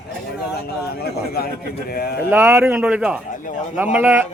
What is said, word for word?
എല്ലാവരും കണ്ടോളിട്ടാ നമ്മളെ